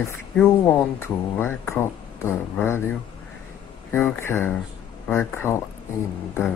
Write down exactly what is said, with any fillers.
If you want to record the value, you can record in the